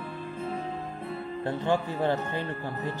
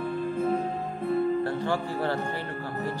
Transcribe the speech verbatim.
Then throughi war a treinu kam